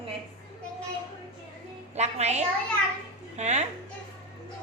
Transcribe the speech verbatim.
ไงรักไหมฮะ